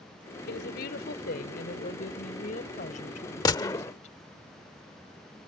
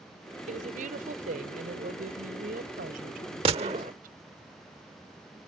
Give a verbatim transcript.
It is a beautiful thing and it will give me real pleasure to represent it.